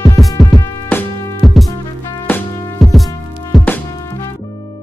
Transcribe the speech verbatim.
(no speech)